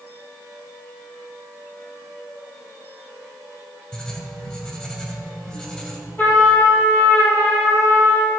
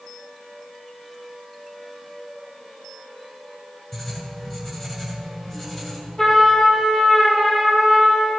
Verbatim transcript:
(no speech)